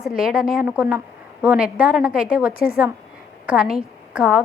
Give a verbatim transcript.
లేడనే అనుకున్నాం. ఓ నిర్ధారణకైతే వచ్చేసాం. కానీ కావ్య